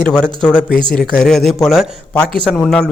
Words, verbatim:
வருத்தத்தோடு பேசியிருக்காரு. அதே போல் பாகிஸ்தான் முன்னாள்